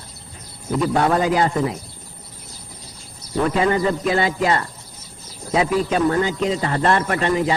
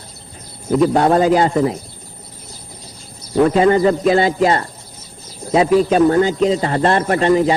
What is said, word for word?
म्हणजे बाबाला द्या असं नाही. मोठ्यानं जप केला त्या त्यापेक्षा मनात केलं तर हजार पटाने जास्त